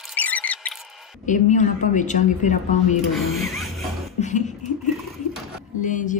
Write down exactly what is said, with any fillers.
ਇਹ ਵੀ ਹੁਣ ਆਪਾਂ ਵੇਚਾਂਗੇ, ਫਿਰ ਆਪਾਂ ਅਮੀਰ ਹੋ ਜਾਵਾਂਗੇ। ਲੈ ਜੀ